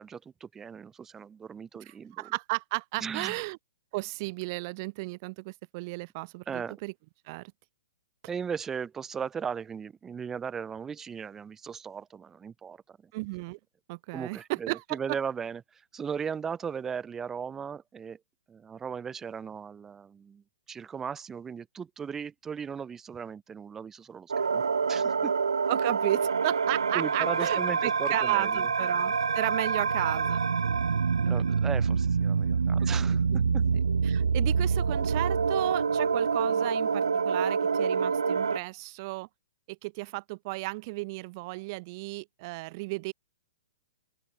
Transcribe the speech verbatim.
già tutto pieno, io non so se hanno dormito lì, boh. Possibile, la gente ogni tanto queste follie le fa, Eh. soprattutto per i concerti. E invece il posto laterale, quindi in linea d'aria eravamo vicini, l'abbiam visto storto, ma non importa, nel senso Mh-mh. che Okay. comunque si vede si vedeva bene. Sono riandato a vederli a Roma e, ehm, a Roma invece erano al, mhmm, Circo Massimo, quindi è tutto dritto, lì non ho visto veramente nulla, ho visto solo lo schermo. Ho capito. Quindi paradossalmente storto Peccato meglio. però, era meglio a casa. Era eh, forse sì, era meglio a casa. Sì. E di questo concerto c'è qualcosa in particolare che ti è rimasto impresso e che ti ha fatto poi anche venir voglia di, ehm, rivede